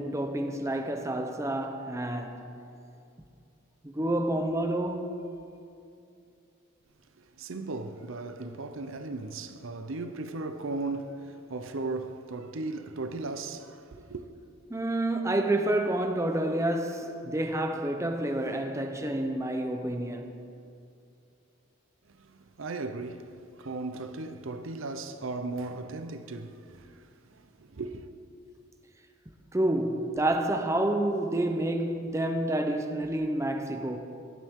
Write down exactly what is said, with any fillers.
toppings like a salsa and guacamole. Simple but important elements. Uh, do you prefer corn or flour tortilla, tortillas? Hmm, I prefer corn tortillas. They have better flavor and texture in my opinion. I agree. Corn torti- tortillas are more authentic too. True, that's how they make them traditionally in Mexico.